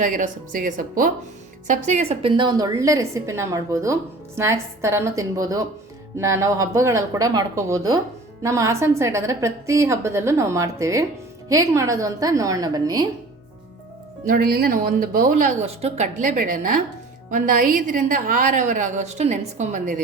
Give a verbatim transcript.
ಆಗಿರೋ ಸಬ್ಸಿಗೆ ಸೊಪ್ಪು. ಸಬ್ಸಿಗೆ ಸೊಪ್ಪಿಂದ ಒಂದು ಒಳ್ಳೆ ರೆಸಿಪಿನ ಮಾಡ್ಬೋದು, ಸ್ನ್ಯಾಕ್ಸ್ ಥರನೂ ತಿನ್ಬೋದು, ನಾವು ಹಬ್ಬಗಳಲ್ಲಿ ಕೂಡ ಮಾಡ್ಕೋಬೋದು. ನಮ್ಮ ಹಾಸನ ಸೈಡ್ ಅಂದರೆ ಪ್ರತಿ ಹಬ್ಬದಲ್ಲೂ ನಾವು ಮಾಡ್ತೀವಿ. ಹೇಗೆ ಮಾಡೋದು ಅಂತ ನೋಡೋಣ ಬನ್ನಿ. ನೋಡಿ, ನಾವು ಒಂದು ಬೌಲ್ ಆಗುವಷ್ಟು ಕಡಲೆಬೇಳೆನ ಒಂದು ಐದರಿಂದ ಆರು ಅವರ್ ಆಗುವಷ್ಟು ನೆನೆಸ್ಕೊಂಡ್ಬಂದಿದ್ದೀವಿ.